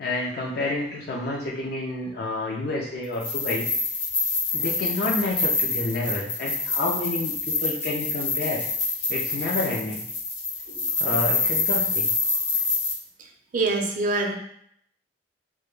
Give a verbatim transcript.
and comparing to someone sitting in uh, U S A or Dubai, they cannot match up to their level. And how many people can you compare? It's never ending. Uh, it's exhausting. Yes, you are